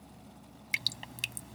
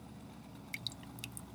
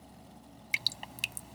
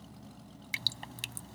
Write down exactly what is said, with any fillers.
(no speech)